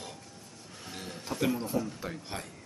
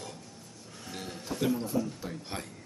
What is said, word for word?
建物本体。はい。